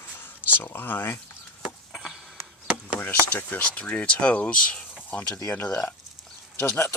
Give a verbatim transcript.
So I am going to stick this three eighths hose onto the end of that. Doesn't have to